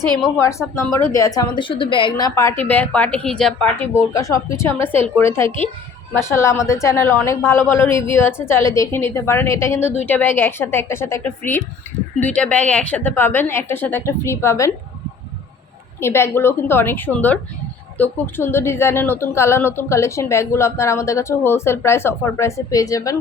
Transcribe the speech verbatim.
Imo WhatsApp নাম্বারও দেওয়া আছে। আমাদের শুধু ব্যাগ না, পার্টি ব্যাগ, পার্টি হিজাব, পার্টি বোরকা সব কিছু আমরা সেল করে থাকি। মাশাআল্লাহ আমাদের চ্যানেলে অনেক ভালো ভালো রিভিউ আছে, চাইলে দেখে নিতে পারেন। এটা কিন্তু দুইটা ব্যাগ একসাথে, একটার সাথে একটা ফ্রি, দুইটা ব্যাগ একসাথে পাবেন, একটার সাথে একটা ফ্রি পাবেন। এই ব্যাগগুলোও কিন্তু অনেক সুন্দর, তো খুব সুন্দর ডিজাইনের নতুন কালার নতুন কালেকশন ব্যাগগুলো আপনারা আমাদের কাছে হোলসেল প্রাইস অফার প্রাইসে পেয়ে যাবেন।